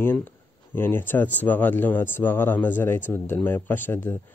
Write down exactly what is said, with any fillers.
يعني حتى هاد الصباغه هاد اللون هاد الصباغه راه مازال يتبدل، ما يبقاش هاد